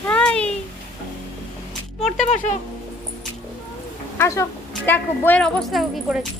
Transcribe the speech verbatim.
High, পড়তে বসো, আসো। দেখো বইয়ের অবস্থা কি করেছে।